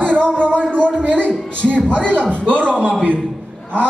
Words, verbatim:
राम रवाई dot मेरी she भरी lumps गो रोमा पीर